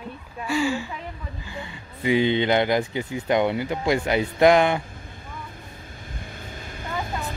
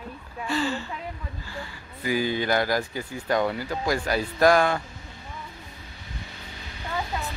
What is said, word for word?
Ahí está, pero está bien bonito. Sí, la verdad es que sí está bonito, pues ahí está.